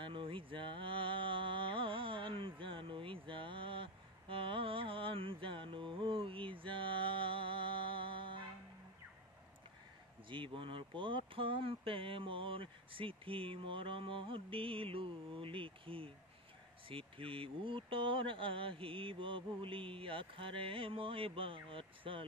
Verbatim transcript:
জানোই জান জানোই জান জানোই জান জীৱনৰ প্ৰথম প্ৰেমৰ চিঠি মৰমত দিলো লিখি চিঠি উত্তৰ আহিব বুলি আশাৰে মই বাট চালো